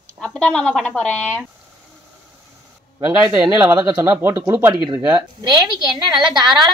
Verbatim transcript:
அப்படிதான் மாமா பண்ண போறேன். வெங்காயத்தை எண்ணெயில வதக்க சொன்னா போட்டு குளிப்பாட்டிக்கிட்டு இருக்க. கிரேவிக்கு என்ன நல்லா தாராள